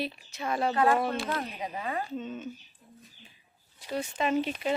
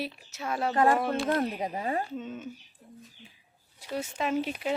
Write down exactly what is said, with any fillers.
చాలా బాగుంది కదా చూస్తానికి ఇక్కడ